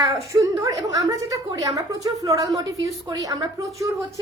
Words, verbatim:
সুন্দর। এবং আমরা যেটা করি, আমরা প্রচুর ফ্লোরাল মোটিভ ইউজ করি, আমরা প্রচুর হচ্ছে